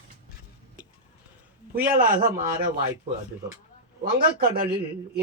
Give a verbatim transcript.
புயலாக மாற வாய்ப்பு அதிகம். வங்கக்கடலில்